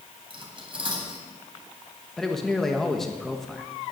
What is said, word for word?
But it was nearly always in profile.